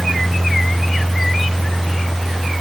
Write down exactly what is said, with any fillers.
(no speech)